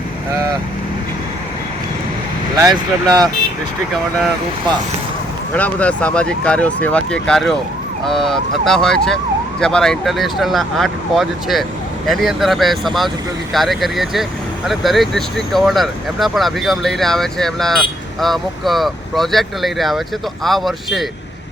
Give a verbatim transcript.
Lions ક્લબના district કમાન્ડરના રૂપમાં ઘણા બધા સામાજિક કાર્યો, સેવાકીય કાર્યો થતા હોય છે. જે અમારા ઇન્ટરનેશનલના આઠ કોજ છે એની અંદર અમે સમાજ ઉપયોગી કાર્ય કરીએ છીએ અને દરેક ડિસ્ટ્રિક્ટ ગવર્નર એમના પણ અભિગમ લઈને આવે છે, એમના અમુક પ્રોજેક્ટ લઈને આવે છે. તો આ વર્ષે